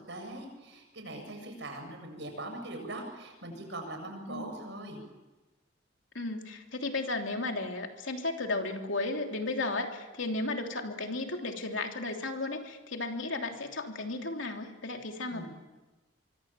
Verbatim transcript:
thực tế cái này thấy phí phạm nên mình dẹp bỏ mấy cái điều đó, mình chỉ còn làm mâm cỗ thôi. Ừm, thế thì bây giờ nếu mà để xem xét từ đầu đến cuối đến bây giờ ấy, thì nếu mà được chọn một cái nghi thức để truyền lại cho đời sau luôn ấy, thì bạn nghĩ là bạn sẽ chọn cái nghi thức nào ấy? Với lại vì sao mà? Ừm.